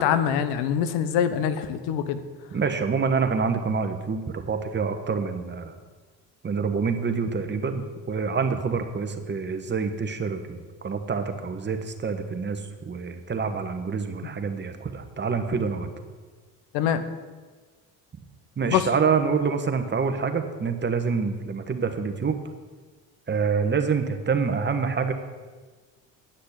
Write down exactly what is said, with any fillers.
عامه يعني عن مثلا ازاي يبقى ناجح في اليوتيوب وكده. ماشي. عموما انا كان عندي قناه على اليوتيوب رفعت فيها اكتر من من أربعمية فيديو تقريبا، وعندي خبره كويسه في ازاي تشهر القناه بتاعتك او ازاي تستهدف الناس وتلعب على الالجوريزم والحاجات ديت كلها. تعال نفيد انا وانت. تمام. ماشي. بص تعالى نقول له مثلا في اول حاجه ان انت لازم لما تبدا في اليوتيوب آه لازم تهتم اهم حاجه